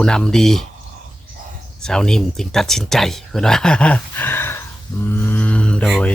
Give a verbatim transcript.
นำดีสาวนิ่มจึงตัดสินใจเพิ่นว่าอืมโดย